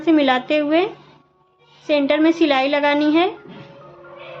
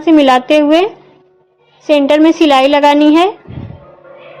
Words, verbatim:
से मिलाते हुए सेंटर में सिलाई लगानी है।